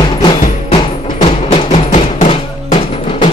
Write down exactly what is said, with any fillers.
(no speech)